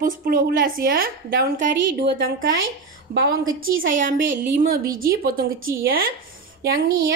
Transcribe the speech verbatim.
pukul sepuluh ulas ya. Daun kari dua tangkai. Bawang kecil saya ambil lima biji, potong kecil ya. Yang ni ya.